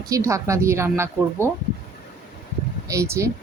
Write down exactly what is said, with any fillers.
কি ঢাকনা দিয়ে রান্না করব। এই যে